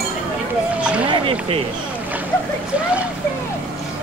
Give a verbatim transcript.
Jellyfish. Look at jellyfish.